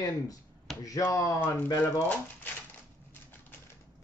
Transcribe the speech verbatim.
Jean Beliveau.